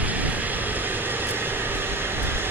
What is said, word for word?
(no speech)